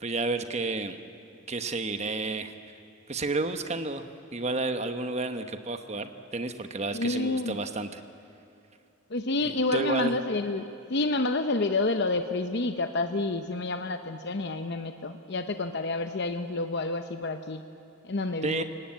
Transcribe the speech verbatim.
Pues ya ver que, que seguiré, pues seguiré buscando igual hay algún lugar en el que pueda jugar tenis porque la verdad es que sí me gusta Sí, bastante. pues sí, ¿Tú igual me igual? mandas el, sí, me mandas el video de lo de frisbee y capaz y sí me llama la atención y ahí me meto. Ya te contaré a ver si hay un club o algo así por aquí, en donde vivo. Sí,